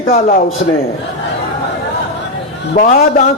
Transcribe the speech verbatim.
डाला उसने। बाद